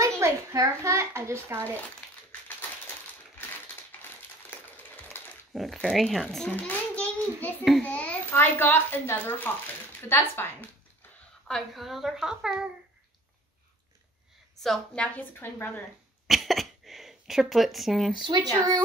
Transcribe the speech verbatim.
Like my haircut, I just got it. You look very handsome. This and this. I got another hopper, but that's fine. I got another hopper. So now he's a twin brother. Triplets, you mean? Switcheroo. Yes.